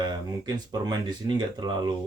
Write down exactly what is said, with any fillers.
Mungkin Superman di sini nggak terlalu